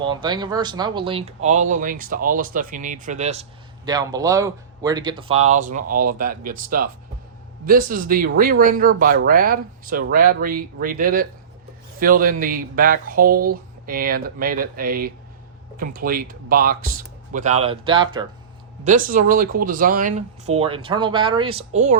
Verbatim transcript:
on Thingiverse, and I will link all the links to all the stuff you need for this down below, where to get the files and all of that good stuff. This is the re-render by Rad. So Rad re redid it, filled in the back hole, and made it a complete box without an adapter. This is a really cool design for internal batteries, or